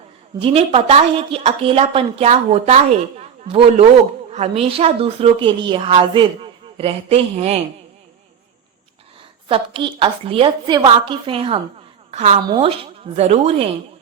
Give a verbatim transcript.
जिन्हें पता है कि अकेलापन क्या होता है, वो लोग हमेशा दूसरों के लिए हाजिर रहते हैं। सबकी असलियत से वाकिफ हैं हम, खामोश जरूर हैं,